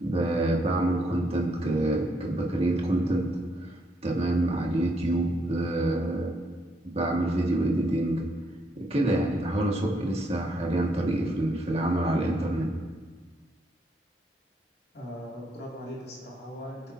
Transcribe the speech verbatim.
ب- بعمل كونتنت، بكريت كونتنت تمام على اليوتيوب. آه، بعمل فيديو اديتنج كده يعني، بحاول أصق لسه حاليا طريقي في ال- في العمل على الإنترنت. آه برافو عليك الصراحة. هو أنت